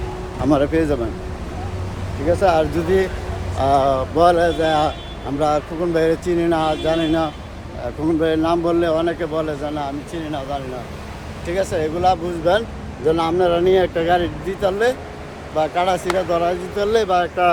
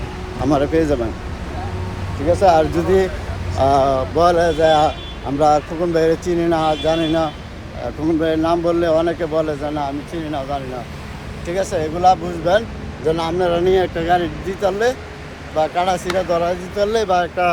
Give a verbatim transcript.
আমারে পেয়ে যাবেন, ঠিক আছে। আর যদি বলে যে আমরা খোকন ভাইয়ের চিনি না জানি না, খোকন ভাইয়ের নাম বললে অনেকে বলে যে না আমি চিনি না জানি না, ঠিক আছে। এগুলা বুঝবেন যেন আপনারা নিয়ে একটা গাড়ি দিতে পারলে বা কাড়া চিরা ধরা দিতে পারলে বা একটা